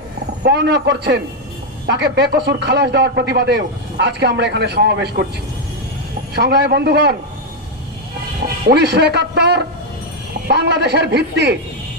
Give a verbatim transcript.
বর্ণনা করছেন তাকে বেকসুর খালাস দেওয়ার প্রতিবাদেও আজকে আমরা এখানে সমাবেশ করছি। সংগ্রামী বন্ধুগণ, উনিশশো একাত্তর বাংলাদেশের ভিত্তি